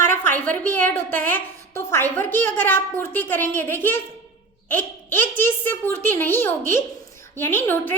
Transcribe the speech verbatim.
हमारा फाइबर भी ऐड होता है, तो फाइबर की अगर आप पूर्ति करेंगे, देखिए एक एक चीज से पूर्ति नहीं होगी, यानी न्यूट्रिएंट